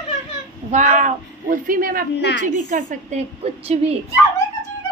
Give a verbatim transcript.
वाह, उल्फी में आप कुछ भी कर सकते हैं, कुछ भी।